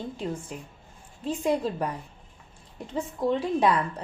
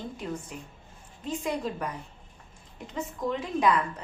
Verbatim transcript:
Tuesday. We say goodbye. It was cold and damp